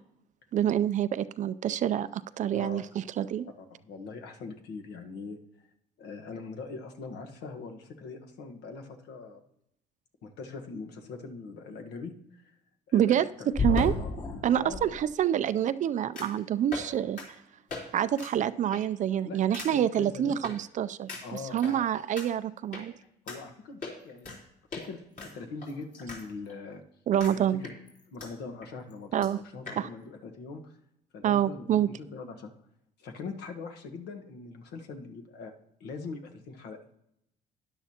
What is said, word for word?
بما إن هي بقت منتشرة أكتر يعني آه، الفترة دي؟ آه، والله أحسن بكتير يعني. آآ أنا من رأيي أصلًا، عارفة هو الفكرة دي أصلًا بقى لها فترة منتشرة في المسلسلات ال الأجنبي. آآ بحيث بجد كمان! آه، أنا أصلًا آه. حاسة إن الأجنبي ما ما عندهمش عدد حلقات معيّن زينا، لأ يعني إحنا يا يمكن تلاتين يا خمستاشر بس آه، هُم أعتقد أي رقم عادي. هو أعتقد يعني فكرة التلاتين دي جات من ال من رمضان. فكرة من رمضان، آه شهر رمضان، آه، آه شهر صح. رمضان بيبقى تلاتين يوم، فلازم آه، ممكن. المسلسل يقعد على شهر. فكانت حاجة وحشة جدًا إن المسلسل يبقى لازم يبقى تلاتين حلقة.